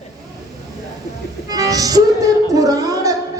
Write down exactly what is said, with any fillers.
श्रुति पुराण